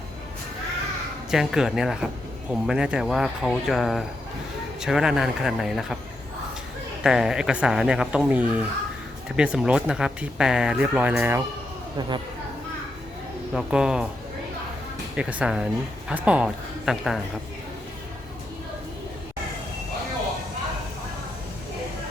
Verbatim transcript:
แจ้งเกิดเนี่ยแหละครับผมไม่แน่ใจว่าเขาจะใช้เวลานานขนาดไหนนะครับแต่เอกสารเนี่ยครับต้องมีทะเบียนสมรสนะครับที่แปลเรียบร้อยแล้วนะครับแล้วก็เอกสารพาสปอร์ตต่างๆครับ